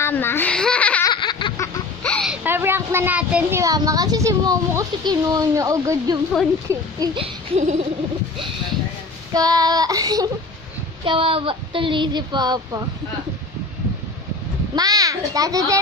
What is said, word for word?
Mama. Pa-prank na natin si Mama kasi si Momo kasi kinuha niya agad yung pancake. Kawawa. Kawawa tuloy si Papa. Ma!